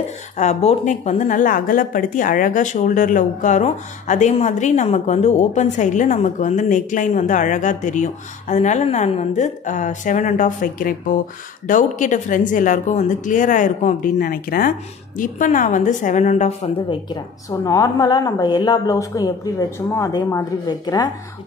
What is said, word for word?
Boat neck வந்து நல்லா அகலப்படுத்தி அழகாக ஷோல்டரில் உட்காரும். அதே மாதிரி நமக்கு வந்து ஓப்பன் சைடில் நமக்கு வந்து நெக் லைன் வந்து அழகாக தெரியும். அதனால் நான் வந்து செவன் அண்ட் ஆஃப் வைக்கிறேன். இப்போது டவுட் கேட்ட ஃப்ரெண்ட்ஸ் எல்லாருக்கும் வந்து கிளியராக இருக்கும் அப்படின்னு நினைக்கிறேன். இப்போ நான் வந்து செவன் அண்ட் ஆஃப் வந்து வைக்கிறேன். ஸோ நார்மலாக நம்ம எல்லா ப்ளவுஸ்க்கும் எப்படி வச்சோமோ அதே மாதிரி வைக்கிறேன்.